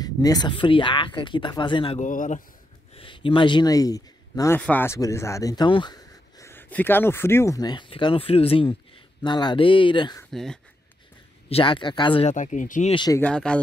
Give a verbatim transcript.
nessa friaca que tá fazendo agora. Imagina aí, não é fácil, gurizada. Então, ficar no frio, né? Ficar no friozinho na lareira, né? Já a casa já tá quentinha, chegar a casa